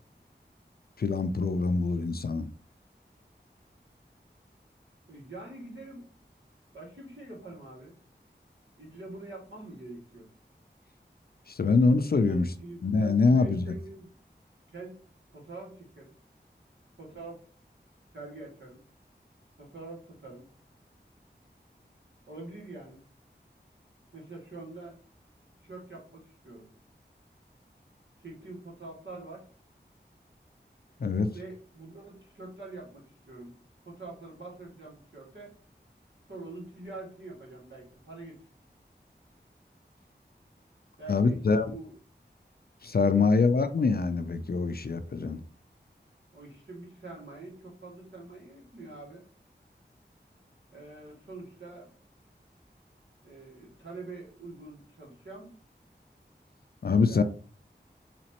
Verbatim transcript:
Plan program olur insanın. Yani giderim başka bir şey yaparım abi. İlle bunu yapmam mı gerekiyor? İşte ben de onu soruyorum işte. Ne, ne yapacak? Sen fotoğraf çekerim. Fotoğraf sergi açarım. Fotoğraf satarım. Olabilir yani. Mesela şu anda tişört yapmak istiyorum. Çektiğim fotoğraflar var. Evet. Ve bundan tişörtler yapmak istiyorum. Fotoğrafları bastıracağım tişörte. Sonra onun ticaretini yapacağım belki. Para getir. Abi de bu, sermaye var mı yani peki o işi yapacağım? O işte bir sermaye, çok fazla sermaye etmiyor abi. Ee, sonuçta e, talebe uygun çalışacağım. Abi sen